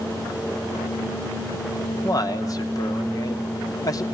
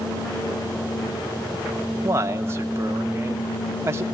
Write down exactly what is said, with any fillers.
Why? It's a growing game. I, sup-